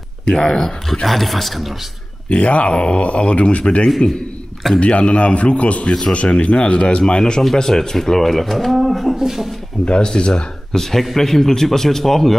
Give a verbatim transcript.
Ja, ja, gut. Ja, die fast kein Rost. Ja, aber, aber du musst bedenken, die anderen haben Flugrost jetzt wahrscheinlich, ne? Also da ist meiner schon besser jetzt mittlerweile. Und da ist dieser, das Heckblech im Prinzip, was wir jetzt brauchen, ja?